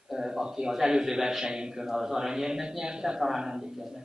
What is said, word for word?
aki az előző versenyünkön az aranyérmet nyerte, talán emlékeznek